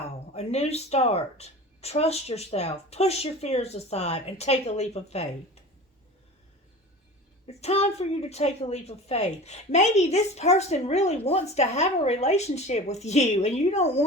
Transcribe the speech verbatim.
A new start. Trust yourself. Push your fears aside and take a leap of faith. It's time for you to take a leap of faith. Maybe this person really wants to have a relationship with you and you don't want